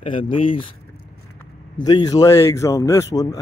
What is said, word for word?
And these these legs on this one